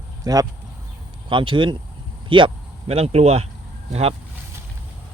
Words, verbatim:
นะครับความชื้นเพียบไม่ต้องกลัวนะครับ